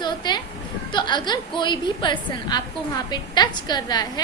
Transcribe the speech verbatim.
होते हैं। तो अगर कोई भी पर्सन आपको वहाँ पे टच कर रहा है